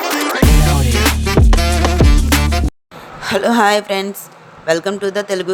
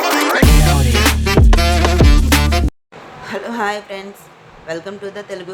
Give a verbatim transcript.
hello hi friends, welcome to the Telugu